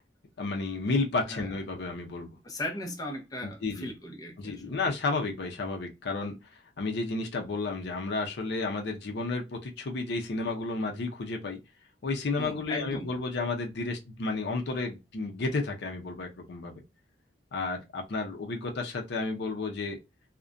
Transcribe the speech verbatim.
মানে মিল পাচ্ছেন হ্যাঁ। ওইভাবে আমি বলব। স্যাডনেস টা অনেকটা জি, জি, ফিল করি আরকি জি, জি। আসলে। না স্বাভাবিক ভাই স্বাভাবিক। কারণ আমি যে জিনিসটা বললাম যে আমরা আসলে আমাদের জীবনের প্রতিচ্ছবি যেই সিনেমাগুলোর মাঝেই খুঁজে পাই, ওই হুম, সিনেমাগুলোই আমি একদম। বলব যে আমাদের ধীরে মানে অন্তরে উম গেঁথে থাকে আমি বলব একরকমভাবে। আর আপনার অভিজ্ঞতার সাথে আমি বলব যে